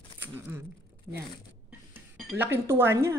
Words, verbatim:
Mm-mm. Yan. Laking tuwa niya.